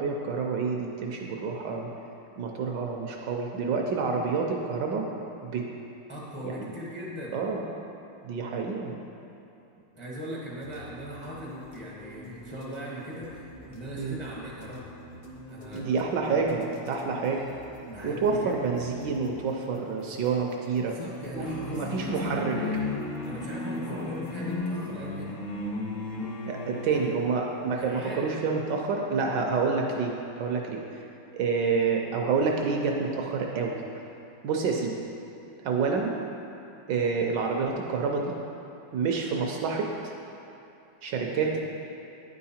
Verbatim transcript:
العربية الكهربا إيه دي بتمشي بالراحة، موتورها مش قوي. دلوقتي العربيات الكهربا بت اقوى يعني بكتير جدا. اه دي حقيقة. عايز اقول لك ان انا ان انا حاطط يعني ان شاء الله يعني كده ان انا اشتري عربيه كهرباء. انا دي أحلى حاجة، دي أحلى حاجة. بحب وتوفر ال- بنزين وتوفر صيانة كتيرة، بالظبط يعني هم ومفيش بيفكروا محرك. انا مش عارف هم بيفكروا في حاجه متاخر قوي كده. التاني هما ما كانوا ما فكروش فيها متأخر. لا هقول لك ليه، هقول لك ليه إيه، او هقول لك ليه جت متأخر قوي. بص يا سيدي، اولا إيه، العربيات الكهرباء دي مش في مصلحة شركات